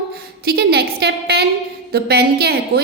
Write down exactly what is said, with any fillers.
ठीक है। नेक्स्ट है पेन। तो पेन क्या है, कोई